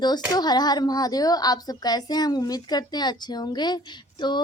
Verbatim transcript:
दोस्तों हर हर महादेव। आप सब कैसे हैं? हम उम्मीद करते हैं अच्छे होंगे। तो